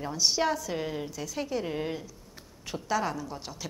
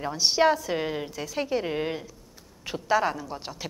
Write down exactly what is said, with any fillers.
이런 씨앗을 이제 세 개를 줬다라는 거죠.